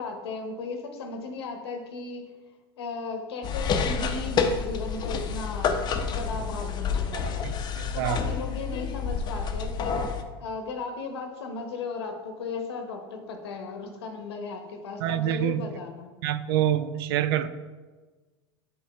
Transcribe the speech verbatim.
आते हैं, उनको ये सब समझ नहीं आता कि अ, कैसे जीवन को इतना बड़ा भाग बना सकते हैं। तो हाँ। काफ़ी लोग ये नहीं समझ पाते हैं कि अगर आप ये बात समझ रहे हो और आपको कोई ऐसा डॉक्टर पता है और उसका नंबर है आपके पास, तो हाँ, आप ज़रूर ज़रूर बताना। मैं आपको शेयर कर